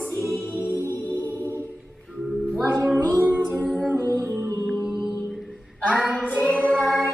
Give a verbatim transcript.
see what you mean to me until I